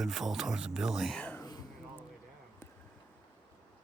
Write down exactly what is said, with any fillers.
and fall towards Billy.